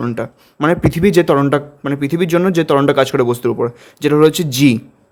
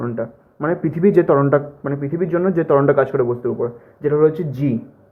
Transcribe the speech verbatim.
ত্বরণটা, মানে পৃথিবীর যে ত্বরণটা, মানে পৃথিবীর জন্য যে ত্বরণটা কাজ করে বস্তুর উপর, যেটা হচ্ছে জি।